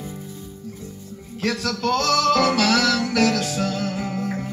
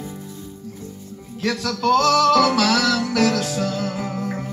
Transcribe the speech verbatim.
He gets up all my medicine.